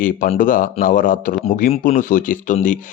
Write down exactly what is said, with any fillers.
ఈ పండుగ నవరాత్రుల ముగింపును సూచిస్తుంది.